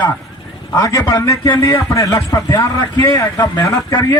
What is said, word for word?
आगे बढ़ने के लिए अपने लक्ष्य पर ध्यान रखिए, एकदम मेहनत करिए।